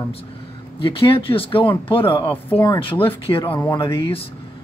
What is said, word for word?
You can't just go and put a, a four inch lift kit on one of these